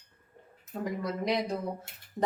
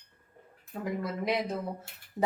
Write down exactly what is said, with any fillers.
ಆಮೇಲೆ ಮೊನ್ನೆ ಅದು